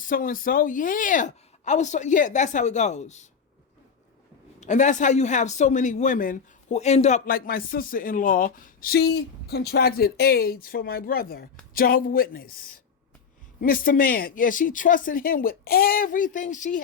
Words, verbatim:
so-and-so. Yeah, I was so, yeah, that's how it goes. And that's how you have so many women who end up like my sister-in-law. She contracted AIDS for my brother, Jehovah's Witness. Mister Man, yeah, she trusted him with everything she had.